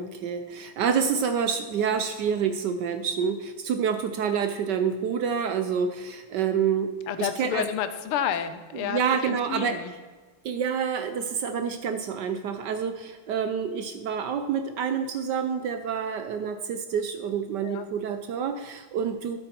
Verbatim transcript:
Okay. Ah, das ist aber sch ja, schwierig, so Menschen. Es tut mir auch total leid für deinen Bruder. Also, ähm, Aber ich dazu kenne gehören also immer zwei. Er hat ja, sich genau, aber entschieden. ja, das ist aber nicht ganz so einfach. Also, ähm, ich war auch mit einem zusammen, der war, äh, narzisstisch und Ja. Manipulator und du